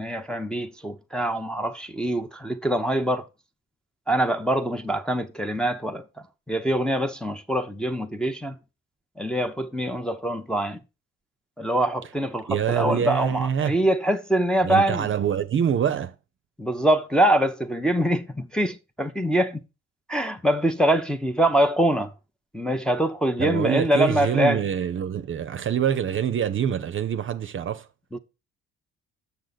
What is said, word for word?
هي فاهم بيتس وبتاع وما اعرفش ايه وبتخليك كده مهايبر. انا برضو مش بعتمد كلمات ولا بتاع. هي في اغنيه بس مشهوره في الجيم موتيفيشن اللي هي put me on the front line اللي هو حطني في الخط يا الاول بقى ومع ياه هي تحس ان هي ده انت فاهم على ابو قديمه بقى. بالظبط. لا بس في الجيم دي مفيش مفيش جيم ما بتشتغلش فيه، فاهم؟ ايقونه مش هتدخل طب جيم بقول لك الا ايه لما الجيم هتلاقي. آه، خلي بالك الاغاني دي قديمه، الاغاني دي محدش يعرفها.